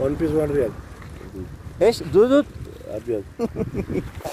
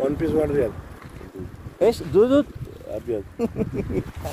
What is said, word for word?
One piece, one real. Yes, do do.